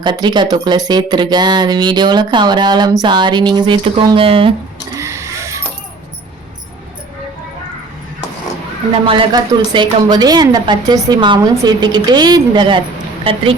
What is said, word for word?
கத்திரிக்காய் தொக்குல சேர்த்துருக்கேன். அது வீடியோவில் கவர் ஆகலாம், சாரி, நீங்கள் சேர்த்துக்கோங்க. இந்த மிளகாத்தூள் சேர்க்கும் போதே அந்த பச்சரிசி மாவும் சேர்த்துக்கிட்டு இந்த கத்திரிக்காய்